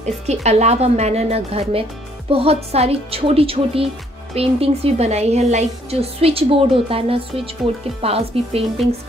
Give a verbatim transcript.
इसके अलावा मैंने ना घर में बहुत सारी छोटी छोटी पेंटिंग्स भी बनाई है। लाइक जो स्विच बोर्ड होता है ना, स्विच बोर्ड के पास भी पेंटिंग्स